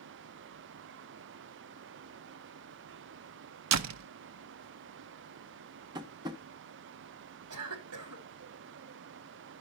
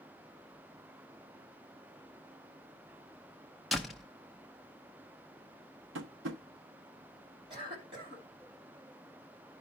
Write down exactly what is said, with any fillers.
(no speech)